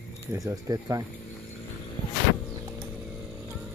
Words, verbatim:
Okay, so it's dead fine.